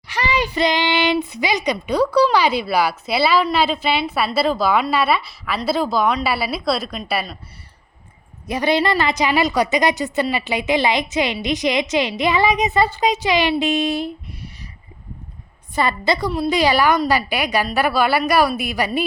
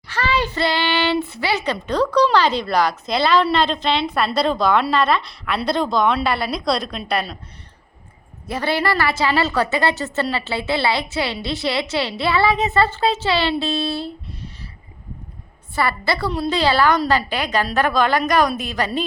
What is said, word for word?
Hi friends, welcome to Kumari vlogs. ఎలా ఉన్నారు friends? అందరూ బాగున్నారా? అందరూ బాగుండాలని కోరుకుంటాను. ఎవరైనా నా ఛానల్ కొత్తగా చూస్తున్నట్లయితే లైక్ చేయండి, షేర్ చేయండి, అలాగే సబ్స్క్రైబ్ చేయండి. సర్దకు ముందు ఎలా ఉందంటే గందరగోళంగా ఉంది. ఇవన్నీ